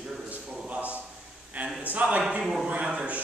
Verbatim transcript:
That's full of us. And it's not like people were going out there